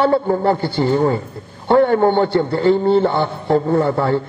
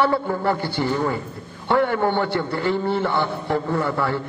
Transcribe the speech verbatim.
amat memang kecil. Hoi ai mau macam tu, Amy lah, hubung lah tahi.